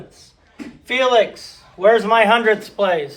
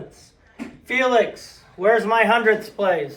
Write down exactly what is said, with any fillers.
Felix, where's my hundredths place?